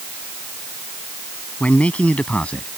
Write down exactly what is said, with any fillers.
When making a deposit,